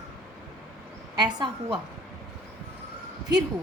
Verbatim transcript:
ऐसा हुआ, फिर हुआ।